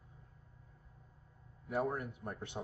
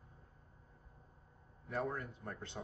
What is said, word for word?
Now we're in Microsoft